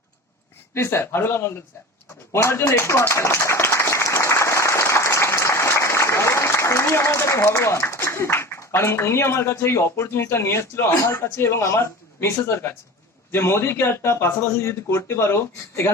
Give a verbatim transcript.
Please sir হারুলা Mondal sir ওনার জন্য একটু হাততালি। উনি আমার কাছে ভগবান, কারণ উনি আমার কাছে এই অপরচুনিটিটা নিয়ে এসেছিল আমার কাছে এবং আমার মিসেসের কাছে, যে মোদি কেয়ারটা পাশাপাশি যদি করতে পারো এখানে